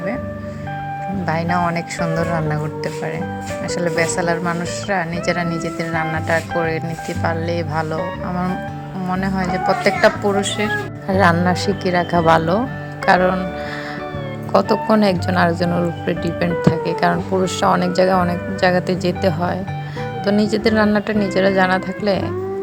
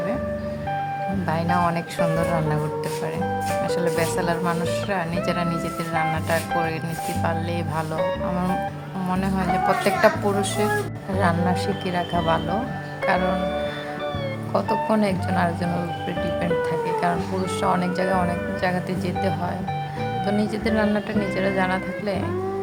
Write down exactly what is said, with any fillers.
ভাইনা অনেক সুন্দর রান্না করতে পারে। আসলে ব্যাচেলার মানুষরা নিজেরা নিজেদের রান্নাটা করে নিতে পারলেই ভালো। আমার মনে হয় যে প্রত্যেকটা পুরুষের রান্না শিখে রাখা ভালো, কারণ কতক্ষণ একজন আরেকজনের উপরে ডিপেন্ড থাকে, কারণ পুরুষরা অনেক জায়গায় অনেক জায়গাতে যেতে হয়। তো নিজেদের রান্নাটা নিজেরা জানা থাকলে